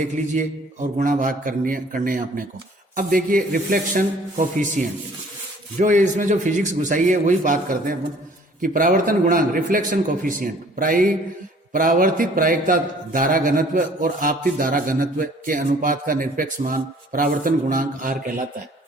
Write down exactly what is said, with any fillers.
देख लीजिए और गुणा भाग करने करने हैं अपने को। अब देखिए रिफ्लेक्शन कोफिशिएंट, जो इसमें जो फिजिक्स घुसाई है वही बात करते हैं कि परावर्तन गुणांक रिफ्लेक्शन कोफिशिएंट प्राय परावर्तित प्रायिकता धारा घनत्व और आपतित धारा घनत्व के अनुपात का निरपेक्ष मान परावर्तन गुणांक आर कहलाता है।